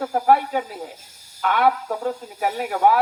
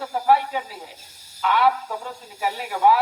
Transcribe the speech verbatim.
तो सफाई करनी है। आप कमरों से निकलने के बाद